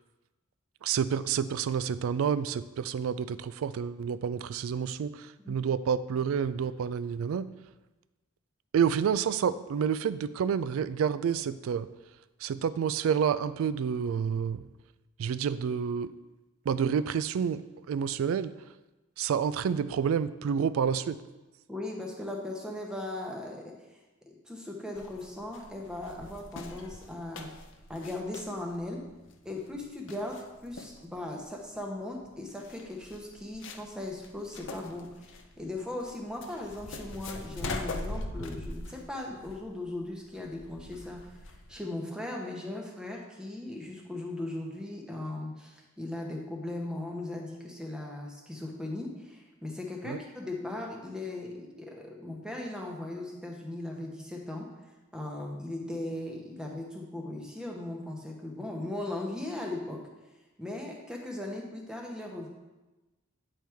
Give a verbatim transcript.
ce per- cette personne-là, c'est un homme, cette personne-là doit être forte, elle ne doit pas montrer ses émotions, elle ne doit pas pleurer, elle ne doit pas nanani, nana. Et au final, ça, ça, mais le fait de quand même ré- garder cette, euh, cette atmosphère-là un peu de, euh, je vais dire de, bah, de répression émotionnelle, ça entraîne des problèmes plus gros par la suite. Oui, parce que la personne, elle va, tout ce qu'elle ressent, elle va avoir tendance à, à garder ça en elle. Et plus tu gardes, plus bah, ça, ça monte et ça fait quelque chose qui, quand ça explose, c'est pas beau. Et des fois aussi, moi par exemple, chez moi, j'ai un exemple, je ne sais pas au jour d'aujourd'hui ce qui a déclenché ça chez mon frère, mais j'ai un frère qui, jusqu'au jour d'aujourd'hui, euh, il a des problèmes. On nous a dit que c'est la schizophrénie, mais c'est quelqu'un Ouais. qui, au départ, il est, euh, mon père, il l'a envoyé aux États-Unis, il avait dix-sept ans. Euh, il était, il avait tout pour réussir. Nous, on pensait que, bon, nous, on l'enviait à l'époque. Mais quelques années plus tard, il est revenu.